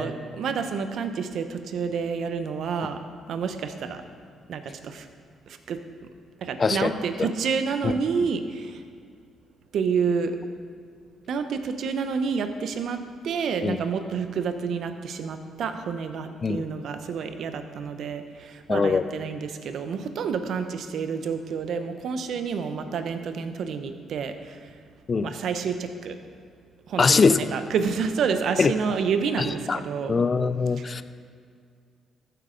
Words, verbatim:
まだその完治してる途中でやるのは、まあ、もしかしたらなんかちょっとふくなんか治ってる途中なのにっていう治ってる途中なのにやってしまって、うん、なんかもっと複雑になってしまった骨がっていうのがすごい嫌だったので、うん、まだやってないんですけど、もうほとんど完治している状況で、もう今週にもまたレントゲン取りに行って、うんまあ、最終チェック本当に骨が崩さそうです。足の指なんですけど